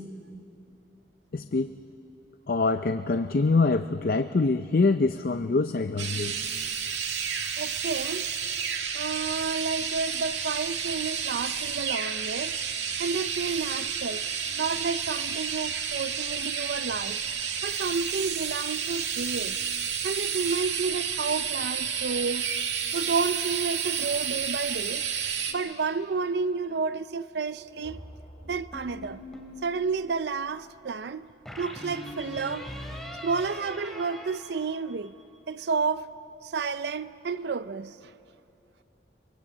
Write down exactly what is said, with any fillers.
speak or can continue. I would like to hear this from your side only. Okay, uh, like uh, the fight scene is lasting the longest and they feel natural, not like something you're forcing into your life, but something belongs to create. And it reminds me that how plants grow. You don't see it to grow day by day, but one morning you notice a fresh leaf, then another. Suddenly the last plant looks like fuller. Smaller habits work the same way, like soft, silent, and progress.